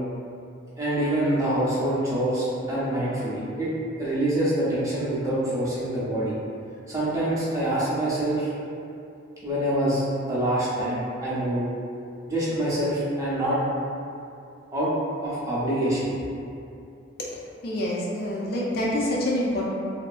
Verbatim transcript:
and even the household chores done mindfully. It releases the tension without forcing the body. Sometimes I ask myself when I was the last time I moved, just myself and not out of obligation. Yes, uh, like that is such an important